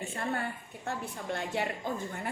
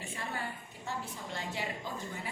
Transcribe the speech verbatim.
Di sana kita bisa belajar oh gimana